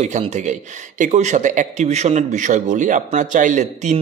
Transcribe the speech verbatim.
এখান থেকেই। একই সাথে অ্যাক্টিভেশনের বিষয় বলি, আপনারা চাইলে তিন